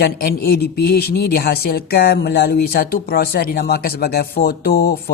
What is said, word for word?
Dan N A D P H ni dihasilkan melalui satu proses dinamakan sebagai foto